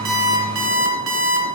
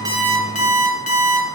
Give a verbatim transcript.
(no speech)